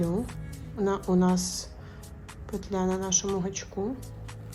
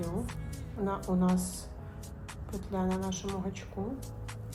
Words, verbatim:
Вона у нас петля на нашому гачку.